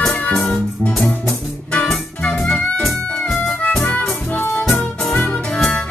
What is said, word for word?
(no speech)